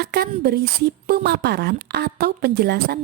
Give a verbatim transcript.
akan berisi pemaparan atau penjelasan